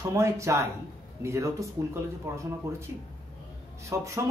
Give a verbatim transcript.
সময় চাই, নিজেরাও তো স্কুল কলেজে পড়াশোনা করেছি, সব সময়